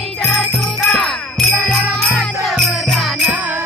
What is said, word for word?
(no speech)